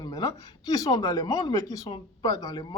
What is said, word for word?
maintenant, qui sont dans le monde, mais qui ne sont pas dans le monde.